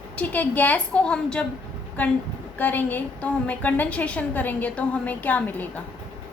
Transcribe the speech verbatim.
ठीक है, गैस को हम जब कं करेंगे तो हमें कंडेंसेशन करेंगे तो हमें क्या मिलेगा,